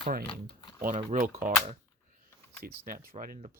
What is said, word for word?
frame on a real car. See, it snaps right into place.